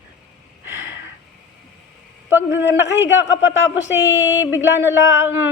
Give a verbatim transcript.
Pag nakahiga ka pa tapos eh, bigla na lang